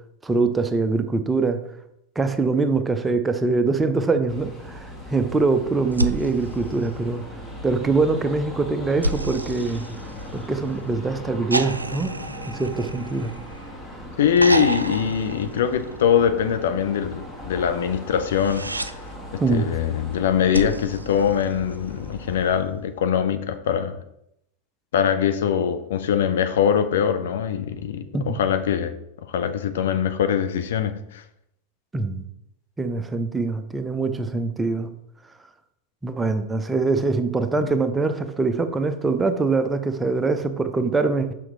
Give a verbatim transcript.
frutas y agricultura, casi lo mismo que hace casi doscientos años, ¿no? Eh, puro, puro minería y agricultura, pero, pero qué bueno que México tenga eso porque, porque eso les da estabilidad, ¿no? En cierto sentido. Sí, y, y creo que todo depende también del, de la administración, este, mm. de, de las medidas que se tomen en general económicas para, para que eso funcione mejor o peor, ¿no? Y, y mm. ojalá que, ojalá que se tomen mejores decisiones. Tiene sentido, tiene mucho sentido. Bueno, es, es, es importante mantenerse actualizado con estos datos, la verdad que se agradece por contarme